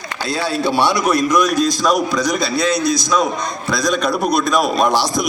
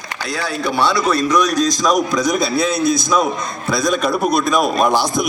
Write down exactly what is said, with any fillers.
అయ్యా ఇంకా మానుకో, ఇన్ని రోజులు చేసినావు, ప్రజలకు అన్యాయం చేసినావు, ప్రజల కడుపు కొట్టినావు, వాళ్ళ ఆస్తులు